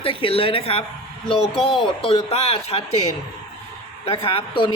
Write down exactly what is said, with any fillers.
จะเขียนเลยนะครับโลโก้โตโยต้าชัดเจนนะครับตัวนี้